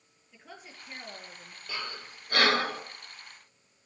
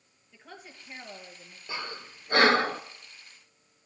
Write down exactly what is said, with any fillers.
The closest parallelism is